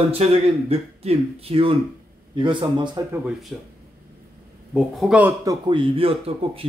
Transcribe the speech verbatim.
전체적인 느낌, 기운 이것을 한번 살펴보십시오. 뭐 코가 어떻고 입이 어떻고 귀